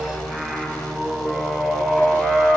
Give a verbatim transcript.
(no speech)